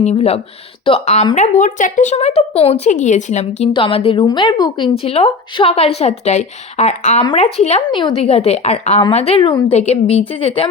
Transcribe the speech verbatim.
Mini blog. তো আমরা ভোর চারটের সময় তো পৌঁছে গিয়েছিলাম, কিন্তু আমাদের রুমের বুকিং ছিল সকাল সাতটায়, আর আমরা ছিলাম নিউ দীঘাতে, আর আমাদের রুম থেকে বিচে যেতে